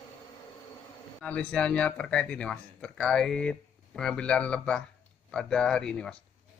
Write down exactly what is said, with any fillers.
Analisanya terkait ini Mas, terkait pengambilan lebah pada hari ini Mas.